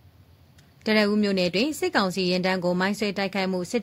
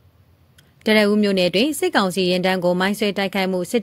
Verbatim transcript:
တရဦးမြို့နယ်တွင်စစ်ကောင်စီရင်တန်းကိုမိုင်းဆွဲတိုက်ခိုက်မှုစစ်